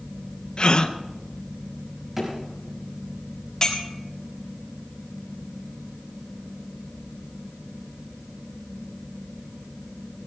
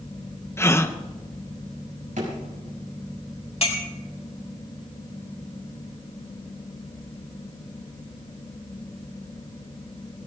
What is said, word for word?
(no speech)